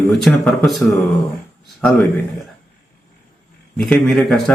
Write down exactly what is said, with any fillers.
వచ్చిన purpose solve అయిపోయింది కదా. మీకే మీరే కష్టాలు